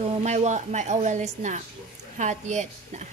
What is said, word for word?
So my my oil is not hot yet. Not